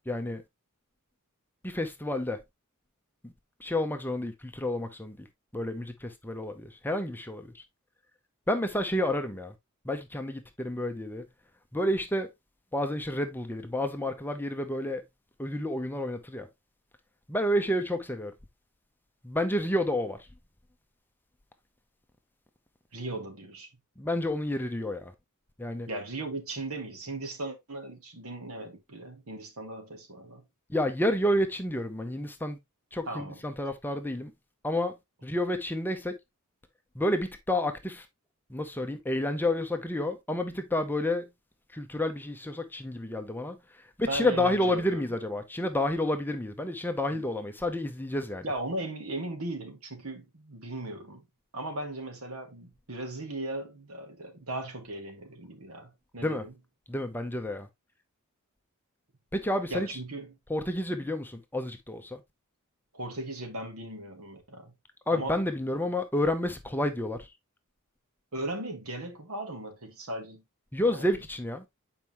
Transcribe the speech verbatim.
Yani bir festivalde şey olmak zorunda değil, kültürel olmak zorunda değil. Böyle müzik festivali olabilir. Herhangi bir şey olabilir. Ben mesela şeyi ararım ya. Belki kendi gittiklerim böyle diye de. Böyle işte bazen işte Red Bull gelir. Bazı markalar gelir ve böyle ödüllü oyunlar oynatır ya. Ben öyle şeyleri çok seviyorum. Bence Rio'da o var. Rio'da diyorsun. Bence onun yeri Rio ya. Yani Ya Rio ve Çin'de miyiz? Hindistan'ı hiç dinlemedik bile. Hindistan'da da festival var. ya ya Rio ya Çin diyorum ben. Hindistan çok Tamam. Hindistan taraftarı değilim. Ama Rio ve Çin'deysek böyle bir tık daha aktif, nasıl söyleyeyim, eğlence arıyorsak Rio ama bir tık daha böyle kültürel bir şey istiyorsak Çin gibi geldi bana. Ve Ben Çin'e dahil eğlence olabilir miyiz arıyorum. acaba? Çin'e dahil olabilir miyiz? Bence Çin'e dahil de olamayız. Sadece izleyeceğiz yani. Ya ona emin, emin değilim çünkü bilmiyorum. Ama bence mesela Brezilya da- da- daha çok eğlenilir gibi ya. Ne Değil mi? diyorsun? Değil mi? Bence de ya. Peki abi sen Ya hiç çünkü Portekizce biliyor musun? Azıcık da olsa. Portekizce ben bilmiyorum ya. Abi ben Ama de bilmiyorum ama öğrenmesi kolay diyorlar. öğrenmeye gerek var mı peki sadece? Yo, Yani zevk için ya.